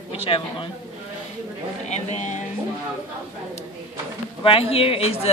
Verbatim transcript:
whichever one. And then right here is the